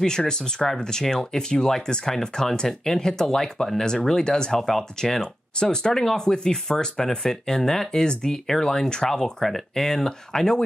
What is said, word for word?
Be sure to subscribe to the channel if you like this kind of content and hit the like button, as it really does help out the channel. So starting off with the first benefit, and that is the airline travel credit. And I know we